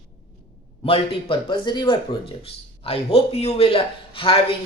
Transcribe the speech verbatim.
multi-purpose river projects. I hope you will have in